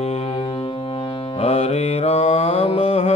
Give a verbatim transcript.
Hare Ram